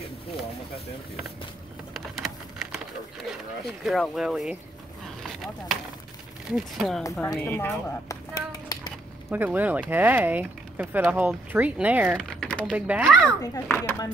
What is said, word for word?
Getting full, I almost have to empty it. Good girl, Lily. All done. Good job, honey. Them all up. No. Look at Luna, like, hey, can fit a whole treat in there. A whole big bag. I think I should get my